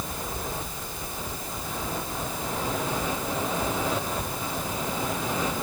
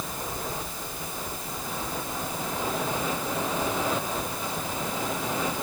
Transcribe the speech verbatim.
(no speech)